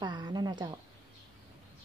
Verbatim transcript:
ป่านั่นนะเจ้า